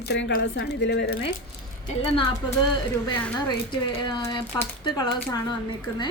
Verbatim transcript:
ഇത്രയും കളേഴ്സാണ് ഇതിൽ വരുന്നത്. എല്ലാം നാൽപ്പത് രൂപയാണ് റേറ്റ്. പത്ത് കളേഴ്സാണ് വന്നിരിക്കുന്നത്.